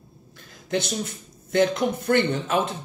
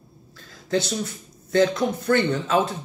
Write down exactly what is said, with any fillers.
There's some, they had come freeing out of